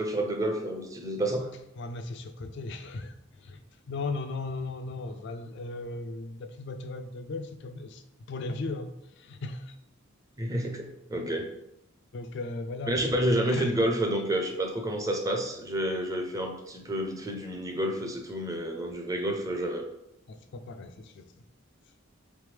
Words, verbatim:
Tireur de golf euh, style bassin. Ouais, mais c'est surcoté. Non, non, non, non, non, non. Enfin, euh, la petite voiture de golf, c'est comme c'est pour les vieux. Hein. Ok. Donc euh, voilà. Mais je sais pas, j'ai jamais fait de golf, donc euh, je sais pas trop comment ça se passe. J'ai- J'avais fait un petit peu vite fait du mini-golf, c'est tout, mais non, du vrai golf, euh, jamais. Ah, c'est pas pareil, c'est sûr. Ça.